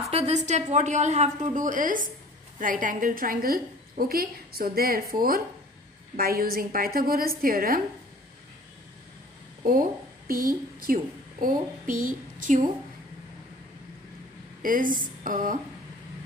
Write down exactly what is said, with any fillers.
After this step, what you all have to do is right angle triangle. Okay, so therefore, by using Pythagoras theorem, O P Q, O P Q is a